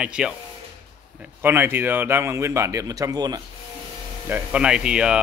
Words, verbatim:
hai triệu. Đấy, con này thì đang là nguyên bản điện một trăm vôn ạ. Đấy, con này thì uh,